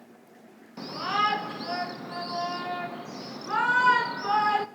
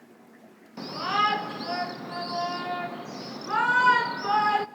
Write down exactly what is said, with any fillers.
(no speech)